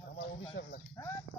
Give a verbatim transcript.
আমার অভিশাপ লাগে।